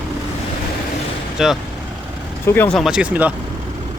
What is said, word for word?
자, 소개 영상 마치겠습니다.